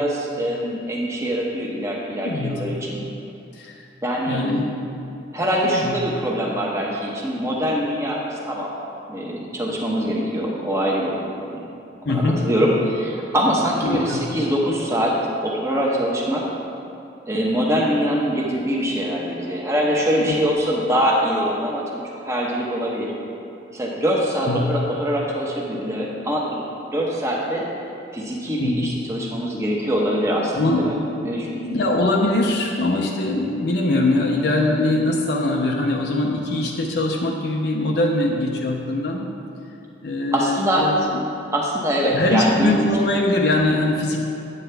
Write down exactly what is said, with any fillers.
Biraz, emm, endişe yaratıyor iler ileriki Evet. yıllar için. Yani, Yani herhâlde şurada bir problem var belki için, modern dünya biz tamam, eee, çalışmamız gerekiyor, o ayrı, eee, Hı ona hı. katılıyorum ama sanki böyle sekiz dokuz saat oturarak çalışmak, eee, modern dünyanın getirdiği bir şey herhâlde bize. Herhâlde şöyle bir şey olsa daha iyi olurdu ama tabii çok hayalcilik olabilir. Mesela dört saat oturarak oturarak çalışabiliriz, evet ama dört saat de fiziki bir işte çalışmamız gerekiyor olabilir aslında, değil Ama mi? Ne düşünüyorsun? ya, olabilir ama, işte, bilemiyorum ya, idealliği nasıl sağlanabilir? Hani, o zaman iki işte çalışmak gibi bir model mi geçiyor aklından? Eee, Aslında aslında evet, bence yani mümkün fizik olmayabilir. Yani, hani, fizik